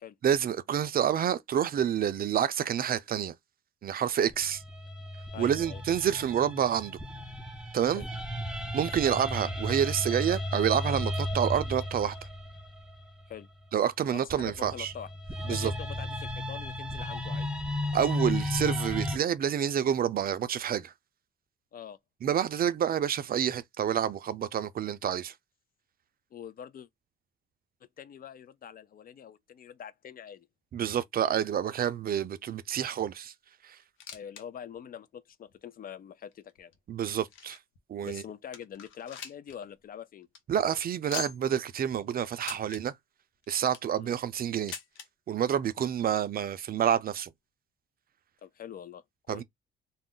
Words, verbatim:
حلو. لازم الكود اللي انت تلعبها تروح لل... للي عكسك الناحية التانية، يعني حرف اكس، ايوه ولازم ماشي. تنزل في المربع عنده. تمام. ممكن يلعبها وهي لسه جاية، او يلعبها لما تنط على الارض نطة واحدة. حلو. لو اكتر من خلاص نطة ما كده تنط ينفعش. نطه واحده. ماشي، بالظبط. تخبط عديس الحيطان وتنزل عنده عادي. اول سيرف بيتلعب لازم ينزل جوه المربع، ما يخبطش في حاجة. اه. ما بعد ذلك بقى يا باشا في اي حتة، والعب وخبط واعمل كل اللي انت عايزه. وبرده التاني بقى يرد على الاولاني او التاني يرد على التاني عادي. بالظبط، لا عادي بقى بقى كده ب- بت- بتسيح خالص. ايوه، اللي هو بقى المهم انك ما تنطش نطتين في م- محيطتك يعني. بالظبط. و... بس ممتعه جدا. دي بتلعبها في نادي ولا بتلعبها فين؟ لا، في ملاعب بدل كتير موجودة فاتحة حوالينا. الساعة بتبقى ب مم. مية وخمسين جنيه، والمضرب بيكون ما... ما في الملعب نفسه. طب حلو والله.